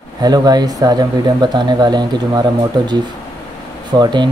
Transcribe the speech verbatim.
hello guys, आज हम video में बताने वाले हैं कि जो हमारा मोटो जी फोर्टीन